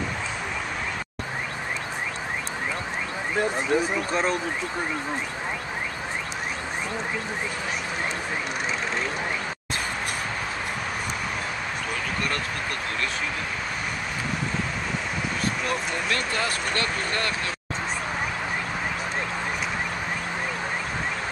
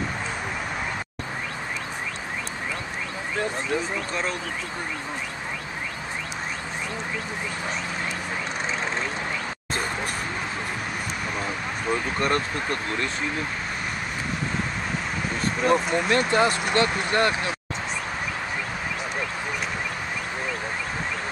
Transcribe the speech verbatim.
Бердо карауду тук не знам. Той докарат като гореше или? В момента аз, когато изгледах на